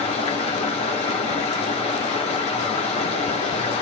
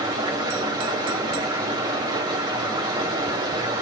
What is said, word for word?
(no speech)